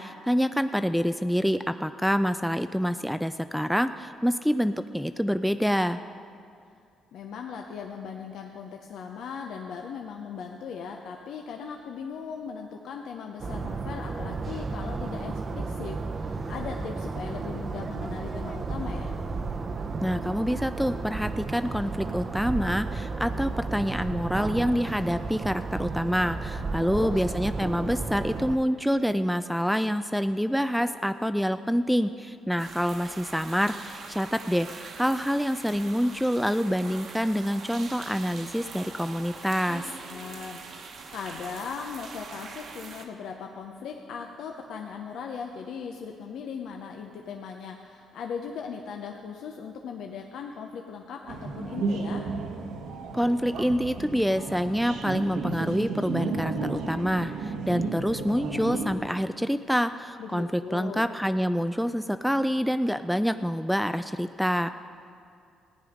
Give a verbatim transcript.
Tanyakan pada diri sendiri apakah masalah itu masih ada sekarang meski bentuknya itu berbeda. Memang latihan membandingkan konteks lama dan baru memang membantu ya, tapi kadang aku bingung menentukan tema besar novel apalagi kalau tidak eksplisit. Ada tips supaya lebih mudah mengenali tema utama ya? Nah, kamu bisa tuh perhatikan konflik utama atau pertanyaan moral yang dihadapi karakter utama. Lalu biasanya tema besar itu muncul dari masalah yang sering dibahas atau dialog penting. Nah, kalau masih samar, catat deh hal-hal yang sering muncul lalu bandingkan dengan contoh analisis dari komunitas. Benar. Kadang novel klasik punya beberapa konflik atau pertanyaan moral ya, jadi sulit memilih mana inti temanya. Ada juga nih tanda khusus untuk membedakan konflik lengkap ataupun inti ya. Konflik inti itu biasanya paling mempengaruhi perubahan karakter utama dan terus muncul sampai akhir cerita. Konflik pelengkap hanya muncul sesekali dan gak banyak mengubah arah cerita.